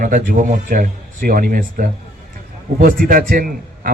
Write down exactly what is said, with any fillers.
যুব মোর্চার শ্রী অনিমেষ দা উপস্থিত আছেন।